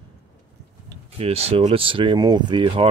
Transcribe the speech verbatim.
Okay, so let's remove the hard